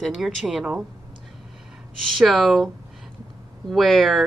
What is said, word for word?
then your channel, show where